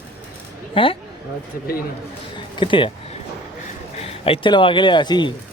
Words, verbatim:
ਹੈ ਕਿੱਥੇ ਆ? ਇੱਥੇ ਲਵਾ ਕੇ ਲਿਆ ਸੀ